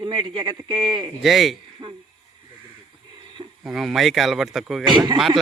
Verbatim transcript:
Cement జగత్కే జై. Mic అలవాటు తక్కువ కదా.